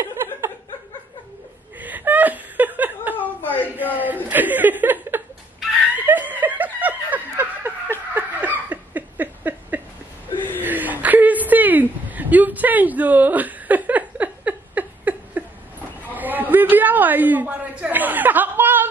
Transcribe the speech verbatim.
Oh my God. Christine, you've changed though. Baby, how are you?